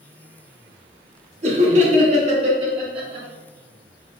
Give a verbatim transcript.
(no speech)